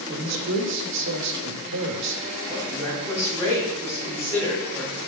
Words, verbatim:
For his great success in Paris, what reckless rate was considered for his